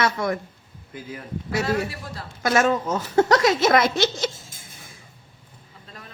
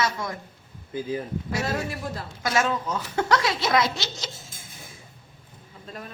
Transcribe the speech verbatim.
Hapon. Pwede yun. Pwede yun. Palaro ko. Kay Kiray.